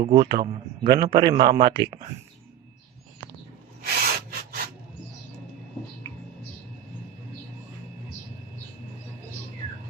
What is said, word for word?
gutom. Ganun pa rin mga matik.